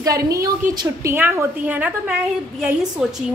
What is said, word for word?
गर्मियों की छुट्टियां होती हैं ना, तो मैं यही सोची हूँ